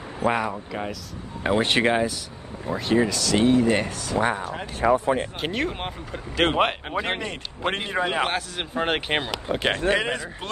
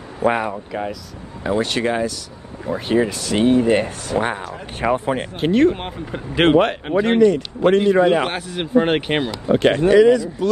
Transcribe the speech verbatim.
Wow, guys, I wish you guys were here to see this. Wow, California. Can you? Dude, what? What do you need? What do you need right now? Glasses in front of the camera. Okay, it is blue.